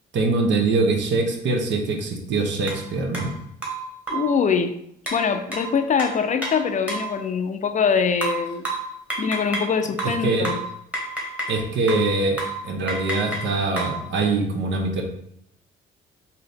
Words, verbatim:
Tengo entendido que Shakespeare, si es que existió Shakespeare, ¿no? Uy, bueno, respuesta correcta, pero vino con un poco de, vino con un poco de Es suspenso. que, es que en realidad está, hay como una mitología